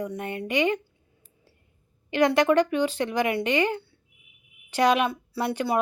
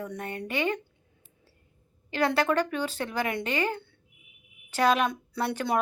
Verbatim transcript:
ఉన్నాయండి. ఇదంతా కూడా ప్యూర్ సిల్వర్ అండి. చాలా మంచి మోడల్